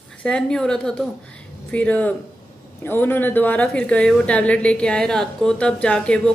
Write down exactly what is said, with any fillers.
सहन नहीं हो रहा था, तो फिर उन्होंने दोबारा फिर गए, वो टैबलेट लेके आए रात को, तब जाके वो